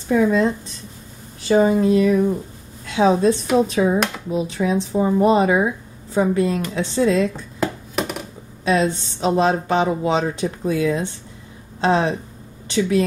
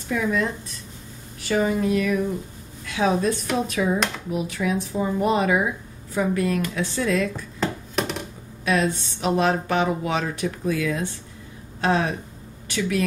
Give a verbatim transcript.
Experiment showing you how this filter will transform water from being acidic, as a lot of bottled water typically is, uh, to being